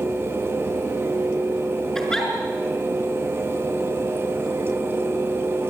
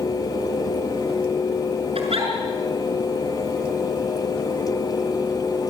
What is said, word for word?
(no speech)